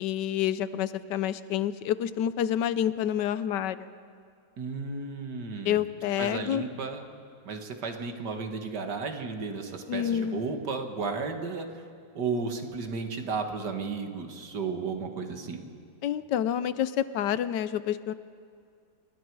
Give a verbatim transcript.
e já começa a ficar mais quente, eu costumo fazer uma limpa no meu armário. Eu Hum, faz a pego limpa, mas você faz meio que uma venda de garagem, vendendo essas peças de hum, roupa, guarda, ou simplesmente dá para os amigos ou alguma coisa assim? então, normalmente eu separo, né, as roupas que eu